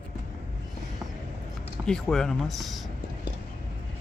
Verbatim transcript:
Y juega nomás.